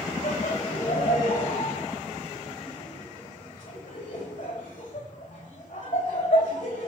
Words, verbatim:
(no speech)